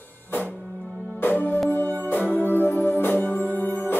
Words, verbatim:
(no speech)